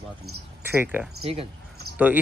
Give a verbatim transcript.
बात नहीं। ठीक है ठीक है तो